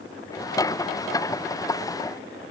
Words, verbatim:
(no speech)